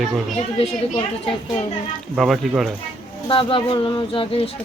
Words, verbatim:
যদি বেশি করতে চাই করবো। বাবা কি করে? বাবা বললাম যাকে